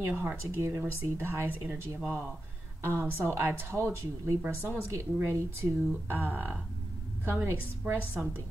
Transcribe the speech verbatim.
your heart to give and receive the highest energy of all. Um, so I told you, Libra, someone's getting ready to uh, come and express something